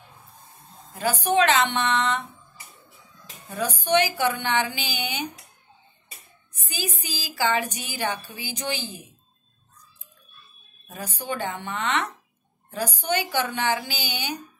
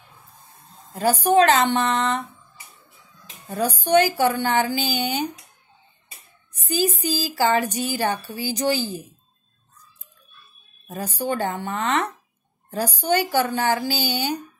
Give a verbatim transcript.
रसोडामां रसोई करनारने सी सी काळजी राखवी जोईए। रसोडामां रसोई करनारने